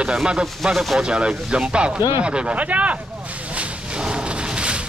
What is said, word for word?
就係買個買個過程嚟，兩百兩百幾個。大家。